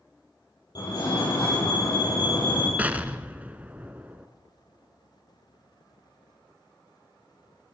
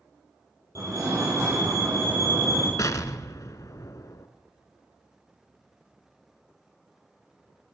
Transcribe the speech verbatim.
(no speech)